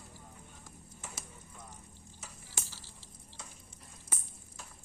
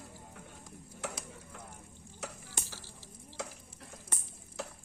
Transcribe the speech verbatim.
(no speech)